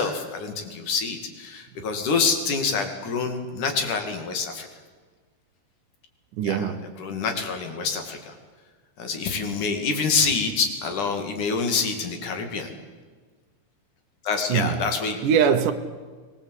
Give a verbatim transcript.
I don't think you see it, because those things are grown naturally in West Africa. Yeah, yeah they're grown naturally in West Africa. As if you may even see it along, you may only see it in the Caribbean. That's yeah, that's where. Yeah. So